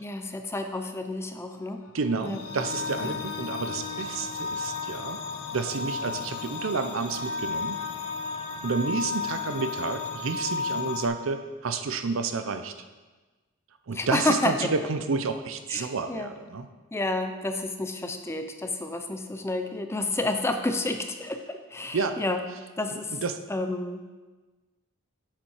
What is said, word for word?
Ja, sehr zeitaufwendig auch, ne? Genau, Ja. das ist der eine Punkt. Und aber das Beste ist ja, dass sie mich also, ich habe die Unterlagen abends mitgenommen und am nächsten Tag am Mittag rief sie mich an und sagte: „Hast du schon was erreicht?“ Und das ist dann so der Punkt, wo ich auch echt sauer Ja. werde, ne? Ja, dass sie's nicht versteht, dass so was nicht so schnell geht. Du hast ja erst abgeschickt. Ja, Ja, das und ist, das ähm